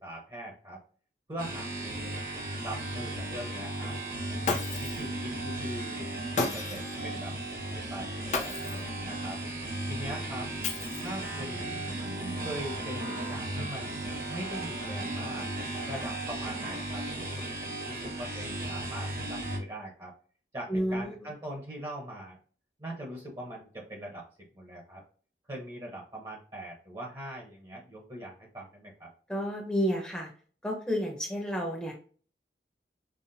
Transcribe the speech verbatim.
ษาแพทย์ครับเพื่อหารับมือกับเรื่องนี้ครับที่ที่ที่ที่จะเป็นแบบเป็นสาเหตุนะครับทีนี้ครับถ้าคุณเคยเป็นอาการที่มันไม่ได้รุนแรงมากระดับประมาณไหนครับที่คุณรู้สึกว่าตัวเองสามารถรับมือได้ครับจากเหตุการณ์ขั้นต้นที่เล่ามาน่าจะรู้สึกว่ามันจะเป็นระดับสิบหมดเลยครับเคยมีระดับประมาณแปดหรือว่าห้าอย่างเงี้ยยกตัวอย่างให้ฟังได้ไหมครับก็มีอะค่ะก็คืออย่างเช่นเราเนี่ย